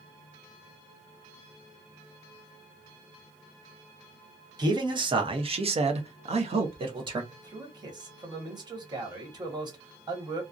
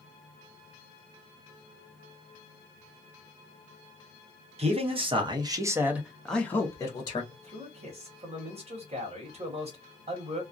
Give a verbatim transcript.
Heaving a sigh, she said, "I hope it will turn..." Through a kiss from a minstrel's gallery to a most unworked